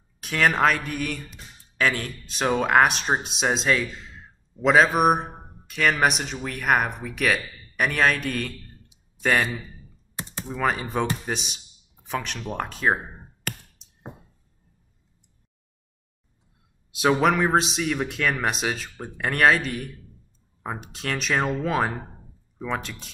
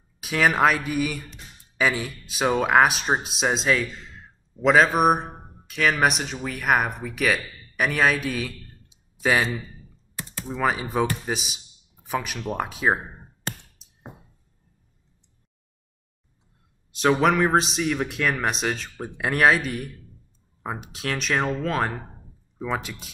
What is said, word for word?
can I D any. So asterisk says, hey, whatever can message we have, we get any I D, then we want to invoke this function block here. So when we receive a can message with any I D on can channel one, we want to